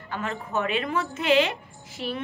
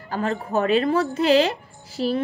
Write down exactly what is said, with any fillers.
আমার ঘরের মধ্যে সিংহ